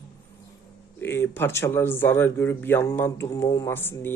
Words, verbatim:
e, parçaları zarar görüp yanma durumu olmasın diye